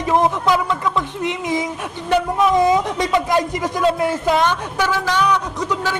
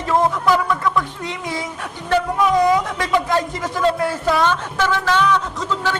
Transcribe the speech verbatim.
tayo para magkapag-swimming. Tignan mo nga oh, may pagkain sila sa lamesa. Tara na, gutom na rin.